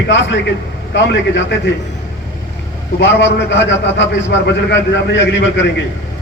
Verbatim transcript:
विकास लेके काम लेके जाते थे तो बार बार उन्हें कहा जाता था कि इस बार बजट का इंतजाम नहीं, अगली बार करेंगे।